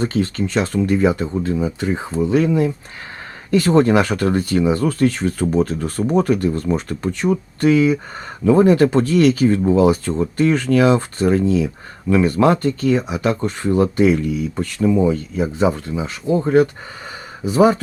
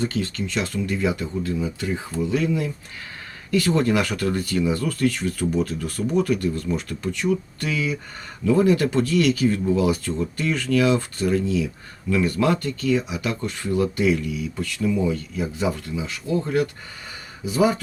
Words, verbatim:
За київським часом дев'ята година три хвилини. І сьогодні наша традиційна зустріч від суботи до суботи, де ви зможете почути новини та події, які відбувалися цього тижня в царині нумізматики, а також філателії. І почнемо, як завжди, наш огляд з вартості